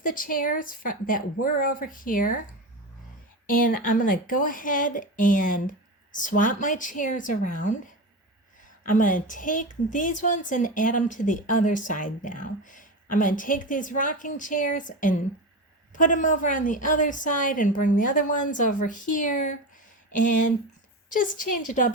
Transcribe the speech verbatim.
the chairs from, that were over here, and I'm going to go ahead and swap my chairs around. I'm going to take these ones and add them to the other side now. I'm going to take these rocking chairs and put them over on the other side and bring the other ones over here and just change it up